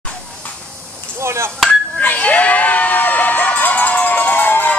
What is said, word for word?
漂亮。